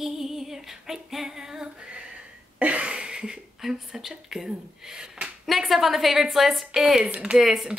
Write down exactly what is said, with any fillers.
here right now. I'm such a goon. Next up on the favorites list is this